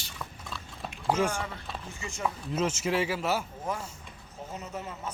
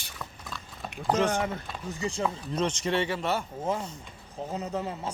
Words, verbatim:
Yürü. Yürü çıkere eken daha. Oha. Koğun adama